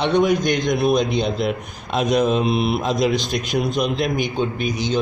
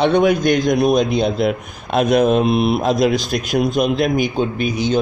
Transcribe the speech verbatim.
Otherwise, there is no any other other um, other restrictions on them. He could be he or